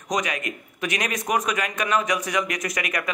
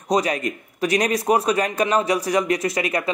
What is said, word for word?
हो जाएगी। तो जिन्हें भी इस कोर्स को ज्वाइन करना हो जल्द से जल्द B H U study capital